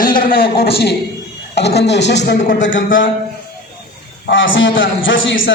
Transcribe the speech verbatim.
ಎಲ್ಲರನ್ನ ಒಗ್ಗೂಡಿಸಿ ಅದಕ್ಕೊಂದು ವಿಶೇಷ ತಂದು ಕೊಡ್ತಕ್ಕಂಥ ಶ್ರೀಯುತ ಜೋಶಿ ಸರ್